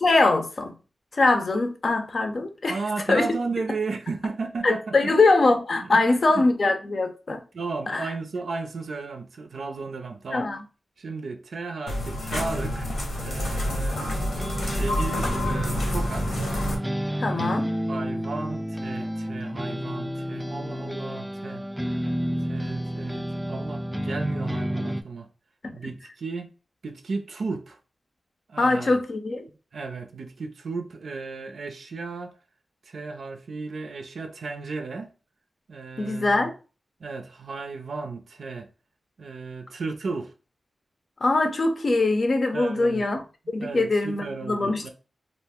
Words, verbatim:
Şey olsun, Trabzon'un A, pardon. A, Söyle. Trabzon dedi. Sayılıyor mu? Aynısı olmayacak mı yoksa? Tamam, aynısı aynısını söylemem. T Trabzon demem. Tamam. Tamam. Şimdi T harfi Tarık. Eee, şehir, eee, Tokat. Tamam. Hayvan T, T, hayvan T. Allah Allah. T, T, T. Allah gelmiyor hayvan aklıma. Bitki, bitki turp. A, Eee, çok iyi. evet, bitki turp. Eee, eşya T harfiyle eşya tencere. Eee, Güzel. evet, hayvan T. Eee, tırtıl. A, çok iyi. Yine de buldun Evet, ya. Tebrik evet, ederim. Ben süper oldu. bulamamıştım.